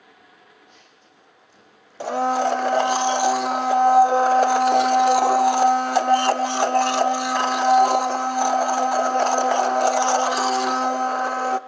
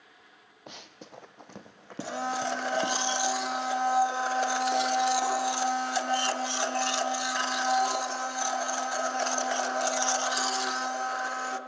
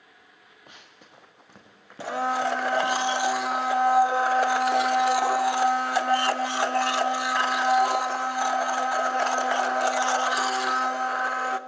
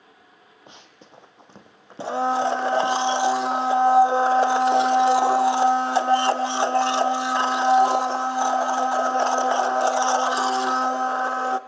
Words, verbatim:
(no speech)